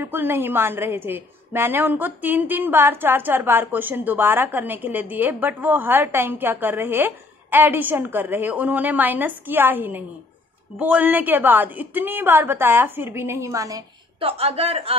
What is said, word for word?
बिल्कुल नहीं मान रहे थे। मैंने उनको तीन तीन बार चार चार बार क्वेश्चन दोबारा करने के लिए दिए, बट वो हर टाइम क्या कर रहे, एडिशन कर रहे, उन्होंने माइनस किया ही नहीं। बोलने के बाद इतनी बार बताया फिर भी नहीं माने। तो अगर